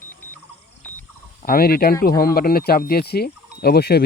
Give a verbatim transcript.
আমি return to home বাটনে চাপ দিয়েছি, অবশ্যই